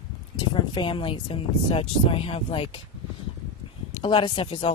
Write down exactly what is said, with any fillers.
different families and such. So I have like a lot of stuff is all